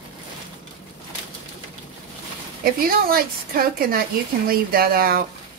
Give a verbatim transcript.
If you don't like coconut, you can leave that out.